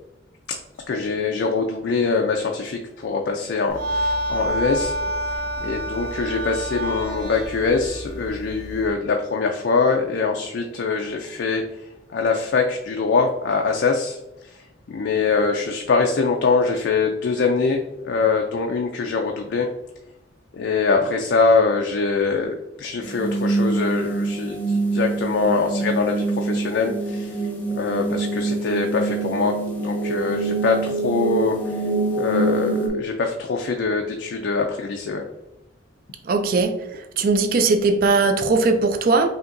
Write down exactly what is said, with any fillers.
parce que j'ai redoublé ma scientifique pour passer en, en E S. Et donc j'ai passé mon bac E S, je l'ai eu la première fois, et ensuite j'ai fait à la fac du droit à Assas. Mais euh, je ne suis pas resté longtemps, j'ai fait deux années, euh, dont une que j'ai redoublée. Et après ça, euh, j'ai fait autre chose, je me suis directement inséré dans la vie professionnelle euh, parce que c'était pas fait pour moi. Donc euh, j'ai pas trop, euh, j'ai pas trop fait d'études après le lycée. Ouais. Ok, tu me dis que c'était pas trop fait pour toi.